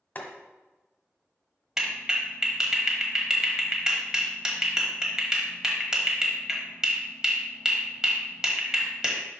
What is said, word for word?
(no speech)